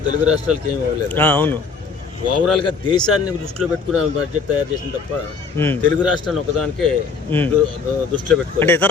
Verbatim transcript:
తెలుగు రాష్ట్రాలకి ఏమి అవ్వలేదు. అవును, ఓవరాల్ గా దేశాన్ని దృష్టిలో పెట్టుకున్న బడ్జెట్ తయారు చేసిన తప్ప తెలుగు రాష్ట్రాన్ని ఒకదానికే దృష్టిలో పెట్టుకోవాలి.